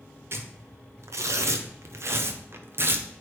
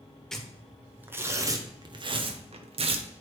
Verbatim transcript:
(no speech)